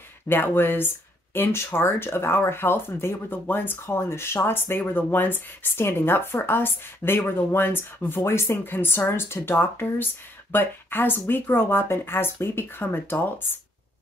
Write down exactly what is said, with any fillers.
that was in charge of our health. They were the ones calling the shots. They were the ones standing up for us. They were the ones voicing concerns to doctors. But as we grow up and as we become adults,